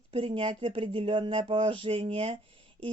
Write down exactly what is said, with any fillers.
принять определенное положение и